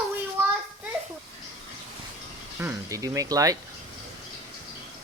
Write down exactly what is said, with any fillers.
We watched this one. Hmm, did you make light?